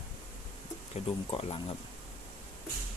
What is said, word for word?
กระดุมเกาะหลังครับ